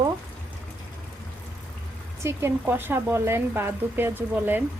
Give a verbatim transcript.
chicken কষা বলেন বা দু পেঁয়াজু বলেন